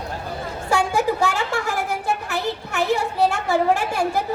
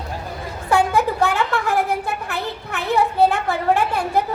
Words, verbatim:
संत तुकाराम महाराजांच्या ठाई ठाई असलेला करवडा त्यांच्या